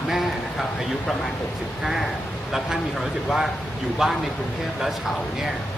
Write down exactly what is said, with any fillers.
แม่นะครับอายุประมาณหกสิบห้าแล้วท่านมีความรู้สึกว่าอยู่บ้านในกรุงเทพแล้วเฉาเนี่ย